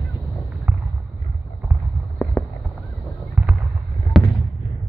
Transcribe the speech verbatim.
(no speech)